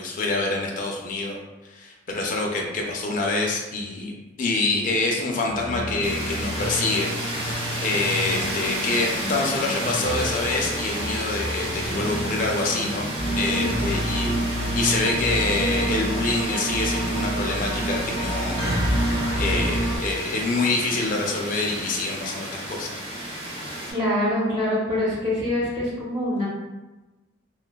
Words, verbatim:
que suele haber en Estados Unidos, pero es algo que, que pasó una vez y, y es un fantasma que, que nos persigue. Eh, de que tan solo haya pasado esa vez y el miedo de que, de que vuelva a ocurrir algo así, ¿no? Eh, y, y se ve que el bullying sigue siendo una problemática que no eh, eh, es muy difícil de resolver y, y siguen pasando estas cosas. Claro, claro, pero es que si ves que es como una